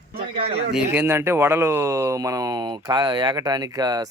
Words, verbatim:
దీనికి ఏంటంటే వడలు మనం కా ఏగటానికి